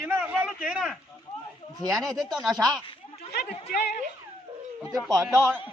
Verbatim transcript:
呢？挖路钱呢？钱呢？这到哪啥？这bỏ đo